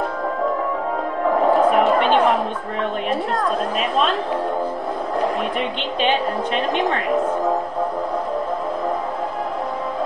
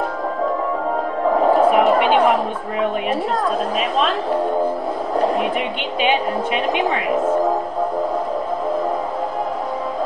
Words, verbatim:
So if anyone was really interested in that one, you do get that in Chain of Memories.